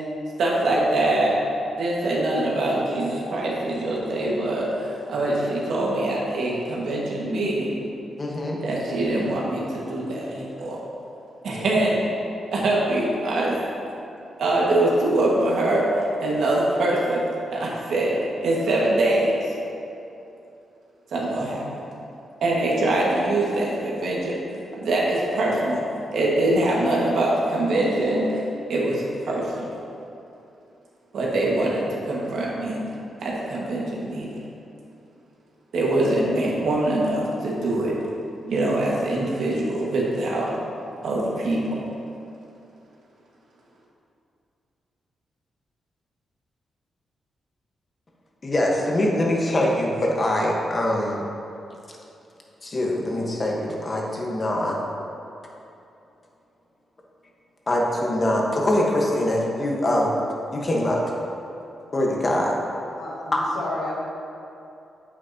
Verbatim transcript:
stuff like that. Didn't say nothing about Jesus Christ is your savior, uh, but she told me at a convention meeting that she didn't want me to do that anymore. And uh, because uh, there was two of them, her and another person, and I said, in seven days, something will happen. And they tried to use that convention. That is personal. It didn't have nothing about the convention. It was personal. But they wanted to confront me at the convention meeting. They wasn't woman enough to do it, you know, as an individual without other people. Yes, let me let me tell you what I um do. Let me tell you, I do not. I do not. Oh, go ahead, Christina. You um you came up. Glory to God. Uh, I'm sorry.